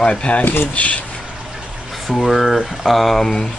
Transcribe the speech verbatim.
My package for um,